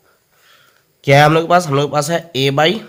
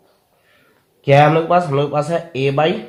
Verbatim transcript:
क्या है हम लोग के पास हम लोग के पास है ए बाई